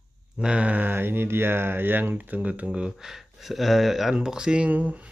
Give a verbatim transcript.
Nah, ini dia yang ditunggu-tunggu. Uh, unboxing